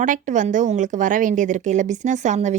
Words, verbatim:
product வந்து உங்களுக்கு வர வேண்டியது இருக்குது, இல்லை பிஸ்னஸ் சார்ந்த